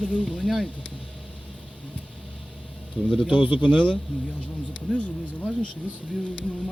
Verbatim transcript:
Ви обганяєте. То ви для того зупинили? Ну, я ж вам зупинив, щоб ви заважили, що ви собі